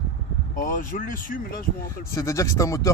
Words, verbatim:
Oh, je l'ai su, mais là je m'en rappelle. C'est-à-dire que c'est un moteur